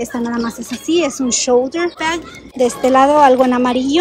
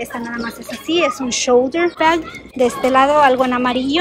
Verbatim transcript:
Esta nada más es así, es un shoulder bag. De este lado algo en amarillo.